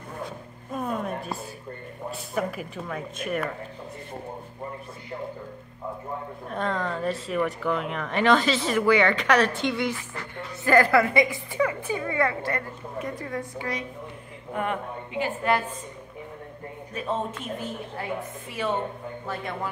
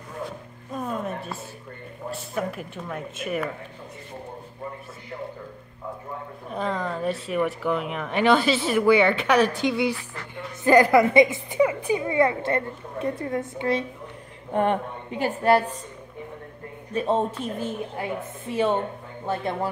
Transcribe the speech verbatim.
Oh, I just sunk into my chair. Uh, let's see what's going on. I know this is weird. I got a T V set on next to a T V. I'm trying to get through the screen. Uh, because that's the old T V. I feel like I want